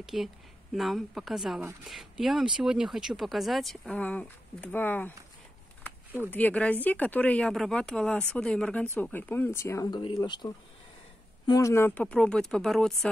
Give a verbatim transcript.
нам показала. Я вам сегодня хочу показать э, два, ну, две грозди, которые я обрабатывала содой и марганцовкой. Помните, я вам говорила, что можно попробовать побороться